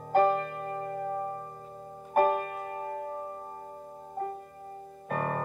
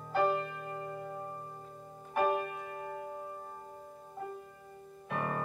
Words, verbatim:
(no speech)